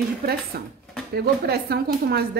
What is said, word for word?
de pressão. Pegou pressão, quanto mais